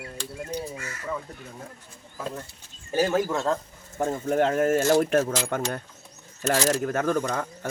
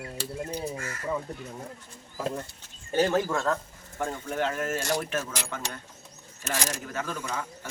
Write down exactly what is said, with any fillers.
இதெல்லாமே புறா வளர்த்துட்டு இருக்காங்க பாருங்கள். எல்லாமே மயில் புறா தான் பாருங்கள். ஃபுல்லாகவே அழகாக எல்லாம் ஒயிட் கலர் புறா பாருங்கள். எல்லாம் அழகாக இருக்குது. தரத்தோட புறா